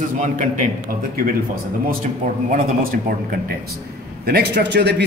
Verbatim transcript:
This is one content of the cubital fossa, the most important, one of the most important contents. The next structure that we